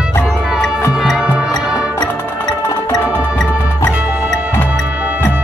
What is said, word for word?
(no speech)